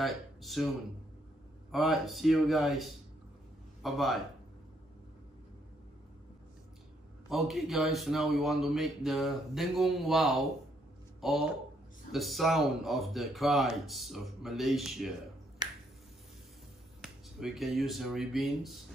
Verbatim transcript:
Alright, soon. Alright, see you guys. Bye-bye. Okay guys, so now we want to make the Dengung Wow, or the sound of the kites of Malaysia. So we can use the ribbons.